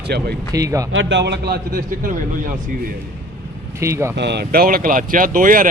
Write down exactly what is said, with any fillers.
ਅੱਛਾ ਬਾਈ ਠੀਕ ਆ। ਆ ਡਬਲ ਕਲਚ ਦੇ ਸਟicker ਵੇਖ ਲਓ ਏਜੰਸੀ ਦੇ ਆ ਜੀ। ਠੀਕ ਆ ਹਾਂ ਡਬਲ ਕਲਚ ਆ ਦੋ ਹਜ਼ਾਰ